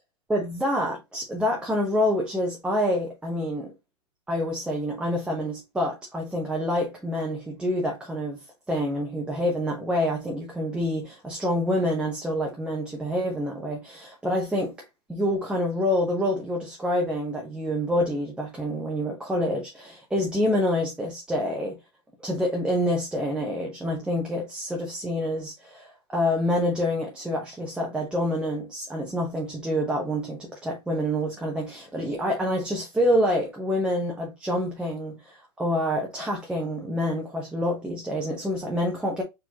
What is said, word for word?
but that, that kind of role, which is, I, I mean, I always say, you know, I'm a feminist, but I think I like men who do that kind of thing and who behave in that way. I think you can be a strong woman and still like men to behave in that way. But I think your kind of role, the role that you're describing, that you embodied back in when you were at college, is demonized this day, to the, in this day and age. And I think it's sort of seen as uh, men are doing it to actually assert their dominance, and it's nothing to do about wanting to protect women and all this kind of thing. But it, I, and I just feel like women are jumping or attacking men quite a lot these days, and it's almost like men can't get